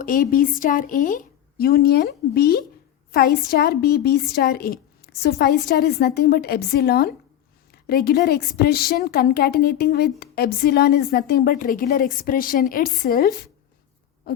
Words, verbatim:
A B star A union B phi star B B star A. So phi star is nothing but epsilon. Regular expression concatenating with epsilon is nothing but regular expression itself.